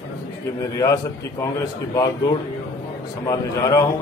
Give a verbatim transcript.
कि मैं रियासत की कांग्रेस की बागडोर संभालने जा रहा हूं।